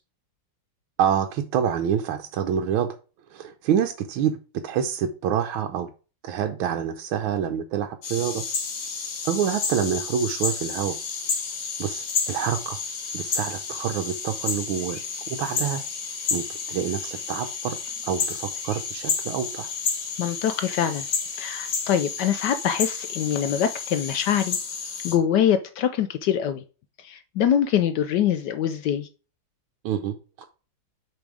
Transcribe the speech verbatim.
آه أكيد طبعًا ينفع تستخدم الرياضة، في ناس كتير بتحس براحة أو تهدّي على نفسها لمّا تلعب رياضة، أو حتى لمّا يخرجوا شوية في الهوا. بُص، الحركة بتساعدك تخرّج الطاقة اللي جواك، وبعدها ممكن تلاقي نفسك تعبّر أو تفكّر بشكل أوضح. منطقي فعلا. طيب أنا ساعات باحس إني لمّا باكتم مشاعري جوايا بتتراكم كتير أوي، ده ممكن يضرني إز وإزاي؟ اهم.